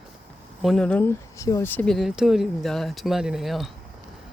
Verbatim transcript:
오늘은 시월 십일일 토요일입니다. 주말이네요.